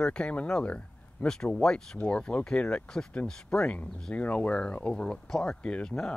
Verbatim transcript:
There came another, Mister White's Wharf, located at Clifton Springs, you know where Overlook Park is now.